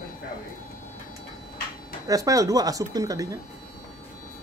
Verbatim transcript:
S P L dua asupkeun kadinya.